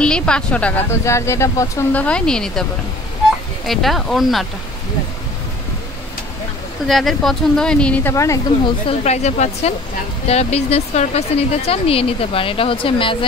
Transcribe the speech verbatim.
পাঁচশো টাকা। তো যার যেটা পছন্দ হয় নিয়ে নিতে পারেন। এটা ওড়নাটা, তো যাদের পছন্দ হয় নিয়ে নিতে পারেন, একদম হোলসেল প্রাইসে পাচ্ছেন। যারা বিজনেস পারপাসে নিতে চান নিয়ে নিতে পারেন। এটা হচ্ছে ম্যাজেন্টা